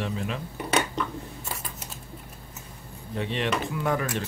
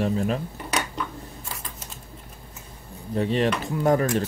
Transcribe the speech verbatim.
왜냐면은 여기에 톱날을 이렇게